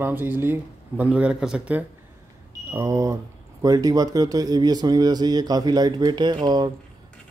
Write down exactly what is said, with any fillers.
आराम से इजीली बंद वगैरह कर सकते हैं। और क्वालिटी की बात करें तो ए बी एस होने की वजह से ये काफ़ी लाइट वेट है और